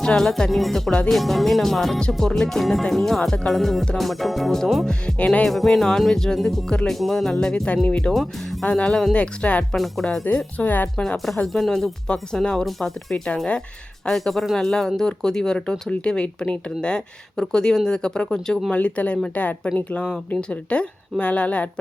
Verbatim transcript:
எக்ஸ்ட்ராலாம் தண்ணி ஊற்றக்கூடாது. எப்போவுமே நம்ம அரைச்ச பொருளுக்கு என்ன தண்ணியோ அதை கலந்து ஊற்றினா மட்டும் போதும். ஏன்னா எப்போவுமே நான்வெஜ் வந்து குக்கரில் வைக்கும்போது நல்லாவே தண்ணி விடும். அதனால் வந்து எக்ஸ்ட்ரா ஆட் பண்ணக்கூடாது. ஸோ ஆட் பண்ண அப்புறம் ஹஸ்பண்ட் வந்து உப்பு பார்க்க சொன்னால் அவரும் பார்த்துட்டு போயிட்டாங்க. அதுக்கப்புறம் நல்லா வந்து ஒரு கொதி வரட்டும்னு சொல்லிட்டு வெயிட் பண்ணிகிட்டு இருந்தேன். ஒரு கொதி வந்ததுக்கப்புறம் கொஞ்சம் மல்லித்தலை மட்டும் ஆட் பண்ணிக்கலாம் அப்படின்னு சொல்லிட்டு மேலால் ஆட்